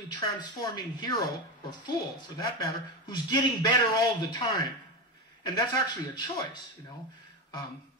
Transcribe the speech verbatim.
transforming hero, or fool for that matter, who's getting better all the time. And that's actually a choice, you know. Um,